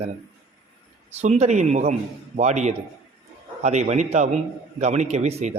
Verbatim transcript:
சுந்தரியின் முகம் வாடியது. அதை வனிதாவும் கவனிக்கவே செய்தார்.